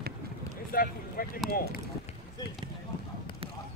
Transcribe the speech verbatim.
Inside foot, working more. See.